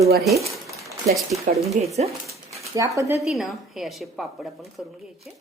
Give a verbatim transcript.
हे प्लास्टिक काढून घ्यायचं. या पद्धतीनं हे असे पापड आपण करून घ्यायचे.